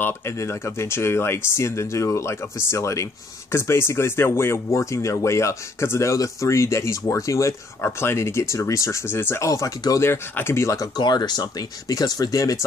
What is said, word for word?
up and then like eventually like send them to like a facility. Because basically it's their way of working their way up. Because the other three that he's working with are planning to get to the research facility. It's like, oh, if I could go there, I can be like a guard or something. Because for them, it's